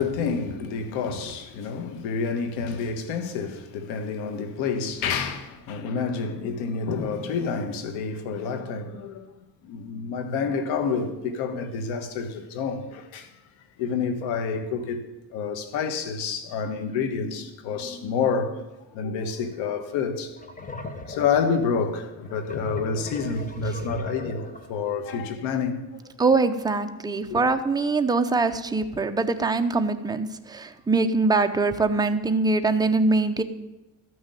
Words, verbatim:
The thing, the cost, you know, biryani can be expensive depending on the place. Uh, imagine eating it about three times a day for a lifetime. My bank account will become a disaster zone. Even if I cook it, uh, spices and ingredients cost more than basic uh, foods. So I'll be broke, but uh, well seasoned. That's not ideal for future planning. Oh, exactly. For of me, those are cheaper, but the time commitments, making batter, fermenting it, and then it maintain.